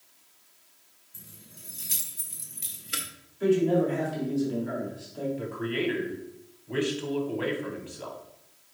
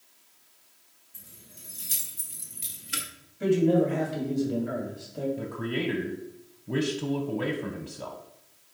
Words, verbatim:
But you never have to use it in earnest. The, The Creator wished to look away from himself.